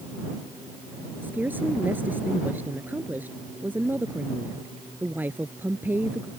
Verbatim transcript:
Scarcely less distinguished and accomplished was another Cornelia, the wife of Pompey the